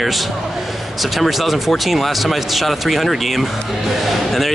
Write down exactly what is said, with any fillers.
September two thousand fourteen, last time I shot a three hundred game, and there